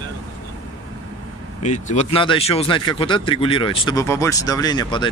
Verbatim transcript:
Вот надо еще узнать, как вот этот регулировать, чтобы побольше давления подать.